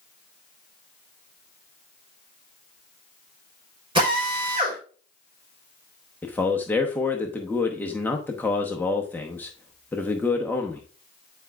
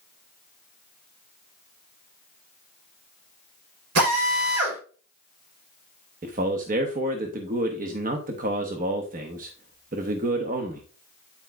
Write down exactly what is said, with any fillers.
It follows therefore that the good is not the cause of all things, but of the good only.